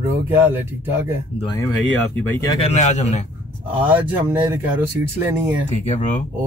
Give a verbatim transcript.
Bro क्या हाल है? ठीक ठाक है? दुआएं भाई आपकी। भाई क्या करना है आज हमने? आज हमने रिकारो सीड्स लेनी है। ठीक है ब्रो।